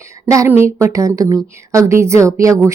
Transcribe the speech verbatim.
धार्मिक पठण तुम्ही अगदी जप या गोष्टी